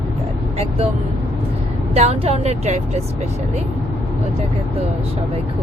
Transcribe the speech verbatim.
একদম ডাউনটাউনের ড্রাইভটা স্পেশালি ওটাকে তো সবাই খুব